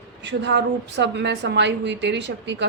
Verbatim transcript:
शुद्धा रूप सब में समाई हुई तेरी शक्ति का